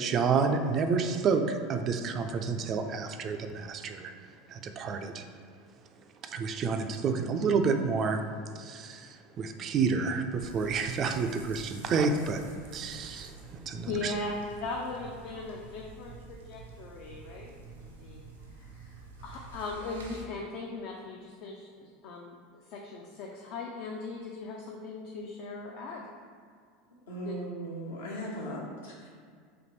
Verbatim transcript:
John never spoke of this conference until after the Master had departed. I wish John had spoken a little bit more with Peter before he founded the Christian faith, but that's another yeah, story. Yeah, that would have been a different trajectory, right? Um, and thank you, Matthew. You just finished um, section six. Hi, Andy. Did you have something to share or add? Oh, I have a